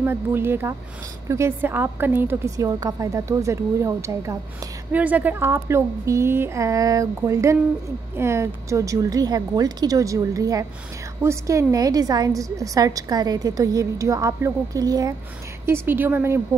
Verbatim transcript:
मत भूलिएगा, क्योंकि इससे आपका नहीं तो किसी और का फ़ायदा तो ज़रूर हो जाएगा। व्यूअर्स, अगर आप लोग भी गोल्डन जो ज्वेलरी है, गोल्ड की जो ज्वेलरी है उसके नए डिज़ाइन सर्च कर रहे थे तो ये वीडियो आप लोगों के लिए है। इस वीडियो में मैंने